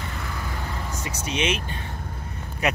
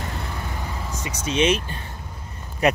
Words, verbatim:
sixty-eight.